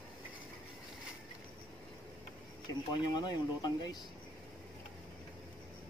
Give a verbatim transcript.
Simpuan yung ano, yung lutang guys.